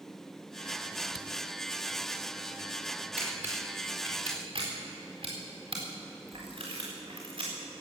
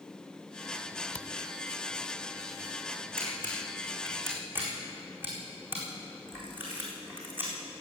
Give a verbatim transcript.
(no speech)